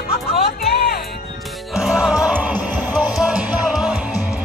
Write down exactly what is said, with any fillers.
โอเค